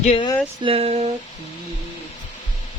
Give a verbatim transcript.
Just lucky.